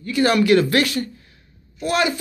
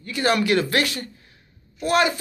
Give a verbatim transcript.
You can help me get eviction? Why the fuck?